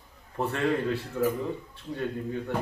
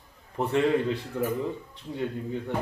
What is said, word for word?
보세요, 이러시더라고요. 충재님.